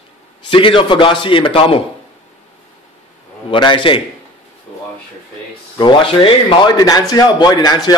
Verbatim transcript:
Sige jo Fagasi e matamo. What I say? Go wash your face. Go wash your face. Maui the Nancy ha boy the Nancy.